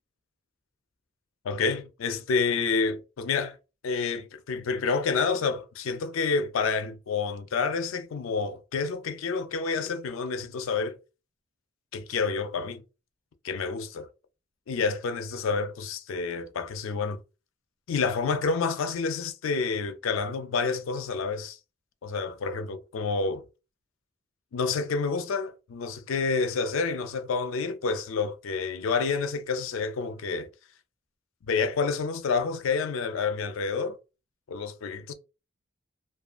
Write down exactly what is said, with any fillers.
Ok, este, pues mira, eh, pri- pri- primero que nada, o sea, siento que para encontrar ese como, ¿qué es lo que quiero? ¿Qué voy a hacer? Primero necesito saber qué quiero yo para mí, qué me gusta. Y ya después necesito saber, pues, este, para qué soy bueno. Y la forma creo más fácil es, este, calando varias cosas a la vez. O sea, por ejemplo, como no sé qué me gusta, no sé qué sé hacer y no sé para dónde ir, pues lo que yo haría en ese caso sería como que vería cuáles son los trabajos que hay a mi, a mi alrededor o los proyectos